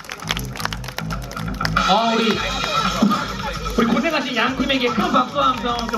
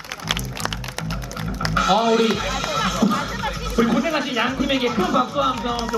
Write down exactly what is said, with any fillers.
어, 우리 우리 고생하신 양 팀에게 큰 박수 한번.